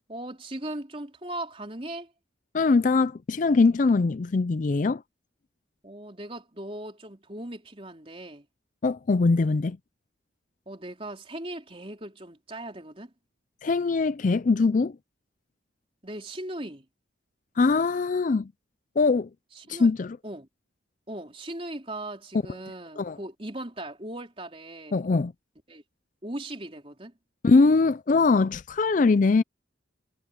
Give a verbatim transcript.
어, 지금 좀 통화 가능해? 응, 나 시간 괜찮아, 언니. 무슨 일이에요? 어, 내가 너 좀 도움이 필요한데, 어, 어, 뭔데, 뭔데? 어, 내가 생일 계획을 좀 짜야 되거든? 생일 계획? 누구? 내 시누이, 아, 어, 시누이, 진짜로? 어, 어, 시누이가 어, 지금 어, 곧 이번 달, 오월 어, 달에 어. 이제 오십이 되거든? 음, 와, 축하할 날이네.